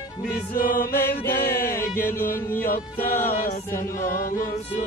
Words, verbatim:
Bizim evde gelin yok da sen ne olursun.